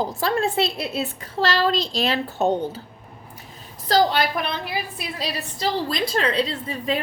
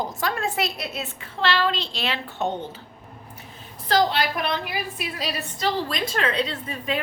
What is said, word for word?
So I'm going to say it is cloudy and cold. So I put on here the season. It is still winter. It is the very